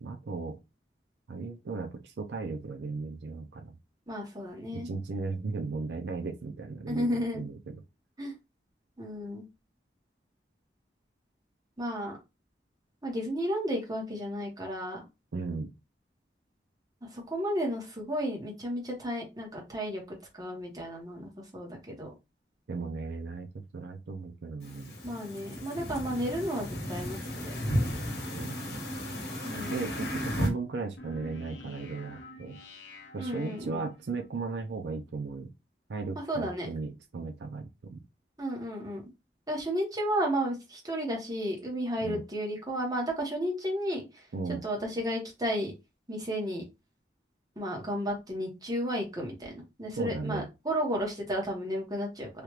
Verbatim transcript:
あと、あれ言ってもやっぱ基礎体力が全然違うから。まあそうだね。一日目でも問題ないですみたいなのがあるんだけど。うん。まあ、まあ、ディズニーランド行くわけじゃないから、うん。そこまでのすごいめちゃめちゃ体なんか体力使うみたいなのはなさそうだけど。でも寝れないと辛いと思うけどね。まあね、まあだからまあ寝るのは絶対マスクで。で、結局半分くらいしか寝れないから入れなくて。初日は詰め込まない方がいいと思うよ。体力に努めた方がいいと思う。うんうんうん。だから初日はまあ一人だし、海入るっていうよりかは、うん、まあだから初日にちょっと私が行きたい店に、まあ頑張って日中は行くみたいな。で、それ、まあゴロゴロしてたら多分眠くなっちゃうから。